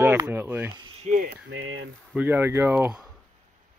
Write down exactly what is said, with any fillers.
Definitely. Holy shit, man. We gotta go